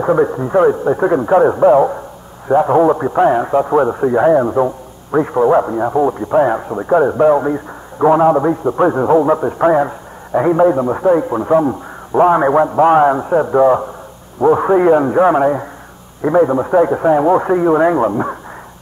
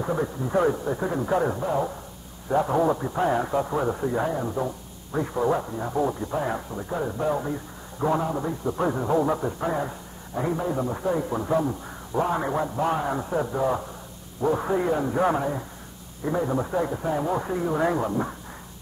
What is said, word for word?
Somebody, somebody, they took him and cut his belt. So you have to hold up your pants. That's where the, so your hands don't reach for a weapon. You have to hold up your pants. So they cut his belt, and he's going out to the beach of the prison, holding up his pants. And he made the mistake when some limey went by and said, uh, we'll see you in Germany. He made the mistake of saying, we'll see you in England.